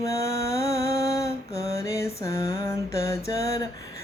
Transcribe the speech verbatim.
કરે સંત ચરણ